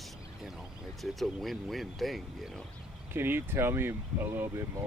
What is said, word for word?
it's, you know, it's, it's a win-win thing, you know. Can you tell me a little bit more